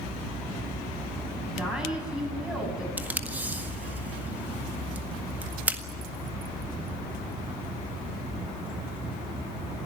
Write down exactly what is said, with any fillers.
Die if you will, but